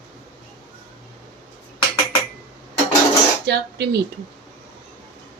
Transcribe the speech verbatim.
ચાપટી મીઠું,